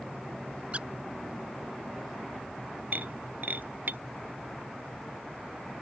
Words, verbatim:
(no speech)